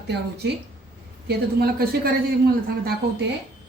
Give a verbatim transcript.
त्यावेळची ती आता तुम्हाला कशी करायची मला दाखवते.